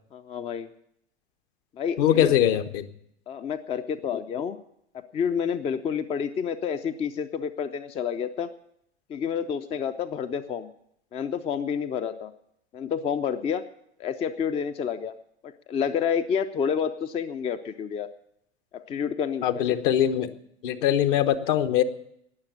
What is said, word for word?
हाँ हाँ भाई। भाई वो कैसे गया फिर? अ, मैं करके तो आ गया हूँ। एप्टीट्यूड मैंने बिल्कुल नहीं पढ़ी थी, मैं तो ऐसे ही टीसीएस का पेपर देने चला गया था, क्योंकि मेरे दोस्त ने कहा था भर दे फॉर्म। मैंने तो फॉर्म भी नहीं भरा था, मैंने तो फॉर्म भर दिया, ऐसे एप्टीट्यूड देने चला गया। बट लग रहा है कि यार थोड़े बहुत तो सही होंगे एप्टीट्यूड यार। एप्टीट्यूड का नहीं अब पता। लिटरली लिटरली मैं बताऊं,